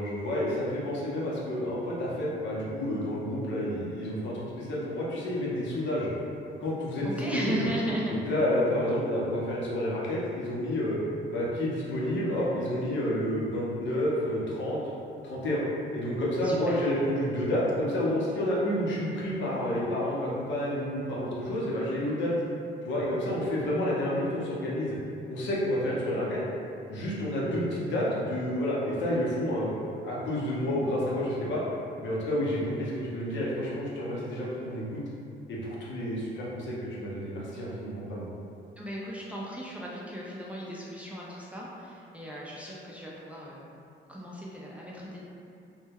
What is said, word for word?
Ouais, ça me fait penser même à ce qu'un pote a fait, bah, du coup, heu, dans le groupe là, ils ils ont fait un truc spécial pour moi. Tu sais, ils mettent des sondages quand vous êtes OK. disponible. Donc là là, par exemple, là, on va faire une soirée raclette, ils ont mis, heu, bah, qui est disponible, hop, ils ont mis, heu, le vingt-neuf, heu, trente, trente et un et donc comme ça, moi, Super. j'ai répondu deux dates, comme ça, bon, s'il y en a une où je suis pris par, heu, les parents de ma compagne ou par autre chose, et bah, j'ai une autre date, tu vois? Et comme ça, on fait vraiment à la dernière minute, on s'organise. On sait qu'on va faire une soirée raclette, juste on a deux petites dates de voilà et ça, ils le font, heu, à cause de moi ou grâce à moi, je sais pas. Mais en tout cas, oui, j'ai compris ce que tu veux me dire et franchement, je te remercie déjà pour ton écoute et pour tous les super conseils que tu m'as donnés. Merci infiniment, vraiment. Bah, écoute, je t'en prie, je suis ravie que finalement il y ait des solutions à tout ça et heu, je suis sûre que tu vas pouvoir, heu, commencer tes à mettre des